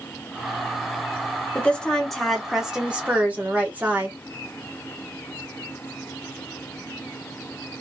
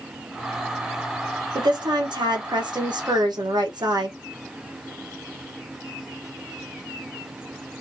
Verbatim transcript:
But this time Tad pressed in his spurs on the right side.